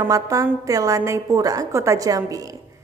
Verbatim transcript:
Kecamatan Telanai Pura, Kota Jambi.